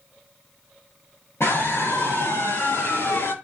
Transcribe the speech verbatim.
(no speech)